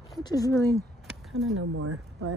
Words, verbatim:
which is really kind of no more, but